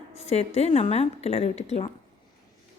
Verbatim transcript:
சேர்த்து நம்ம கிளறி விட்டுக்கலாம்.